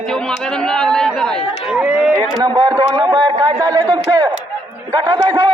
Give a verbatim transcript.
एक नंबर दोन नंबर काय चाललंय तुमचं गटात आहे